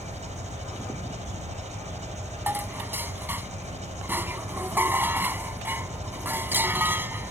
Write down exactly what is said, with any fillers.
(no speech)